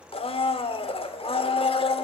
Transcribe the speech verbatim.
(no speech)